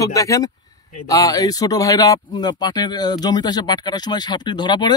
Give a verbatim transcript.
দেখেন এই ছোট ভাইরা পাটের জমিতে এসে পাট কাটার সময় সাপটি ধরা পড়ে।